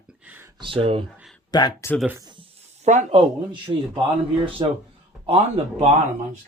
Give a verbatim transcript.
So back to the front. Oh, let me show you the bottom here. So on the bottom, I'm just